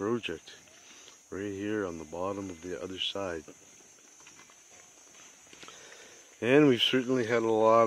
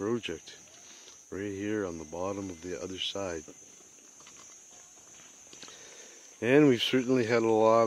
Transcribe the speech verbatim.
project right here on the bottom of the other side. And we've certainly had a lot